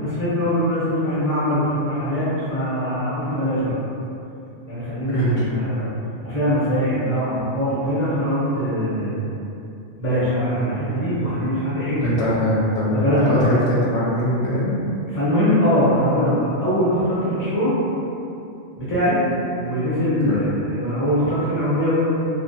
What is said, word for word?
بس الفكرة هو بيقول لازم تروح المعمل وتعمل حاجات، فقلت بلاش بقى. يعني خلينا فيها مسائل بقى وأرقام وكده، فأنا قلت بلاش أبعد عن الحتة دي وخليني في حاجة إيه، انت طب مجالات المجال حضرتك كده انت معاك مجال وكده يعني؟ فالمهم اه انا هقول لك بقى، اول ما اخترت المشروع بتاعي ونزل، تمام. يعني اول ما اخترت فكره عمريه